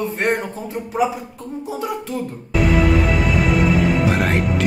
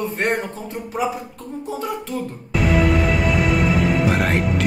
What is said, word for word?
governo, contra o próprio, contra tudo. But I do.